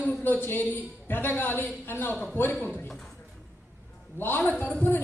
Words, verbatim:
చేరి పెదగాలి అన్న ఒక కోరిక ఉంటుంది. వాళ్ళ తరపున